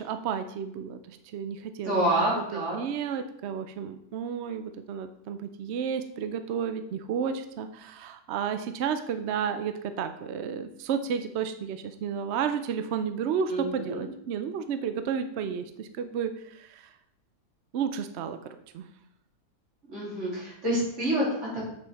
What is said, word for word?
апатии было. То есть, э, не хотела Так, что-то так. делать, такая, в общем: "Ой, вот это надо там пойти есть, приготовить, не хочется". А сейчас, когда я такая: "Так, э, в соцсети точно я щас не залажу, телефон не беру, что Мгм. поделать?" Не, ну можно и приготовить поесть. То есть как бы лучше стало, короче. Мгм. То есть ты вот ата